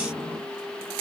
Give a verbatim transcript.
(no speech)